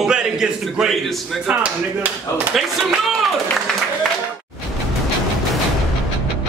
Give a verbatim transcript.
Better gets the greatest. Time, nigga. Make some noise!